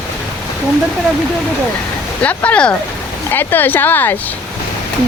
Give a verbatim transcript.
সুন্দর করে ভিডিও করো লাভ পারো এত সাবাস